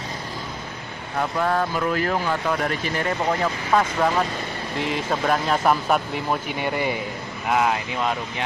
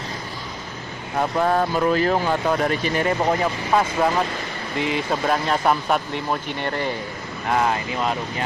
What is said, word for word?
apa Meruyung atau dari Cinere, pokoknya pas banget di seberangnya Samsat Limo Cinere. Nah, ini warungnya.